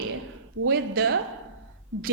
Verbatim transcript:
with the